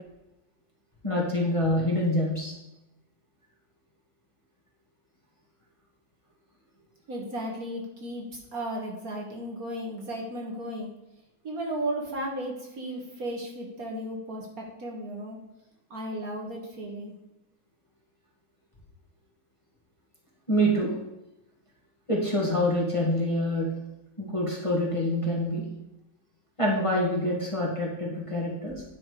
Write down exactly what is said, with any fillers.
Nothing uh, hidden gems. Exactly, it keeps our exciting going, excitement going. Even old favorites feel fresh with a new perspective, you know. I love that feeling. Me too. It shows how rich and layered good storytelling can be, and why we get so attracted to characters.